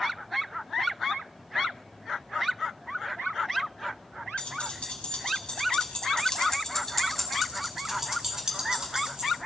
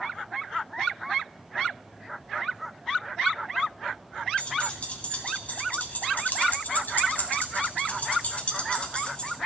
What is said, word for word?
(no speech)